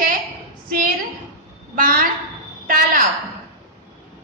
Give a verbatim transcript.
सीर, बाण, तालाव।